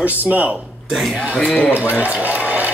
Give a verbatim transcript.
Or smell? Damn, that's a horrible answer.